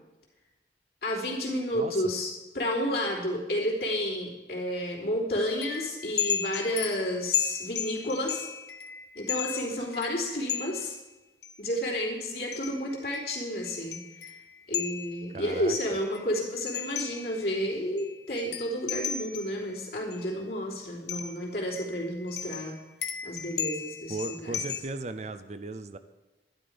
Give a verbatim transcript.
A vinte Nossa. minutos para um lado, ele tem é, montanhas e várias vinícolas. Então, assim, são vários climas diferentes e é tudo muito pertinho, assim. E, e é isso, é Caraca. uma coisa que você não imagina ver e ter em todo lugar do mundo, né? Mas a mídia não mostra, não, não interessa para eles mostrar as belezas desses Por, com lugares. certeza, né? As belezas da,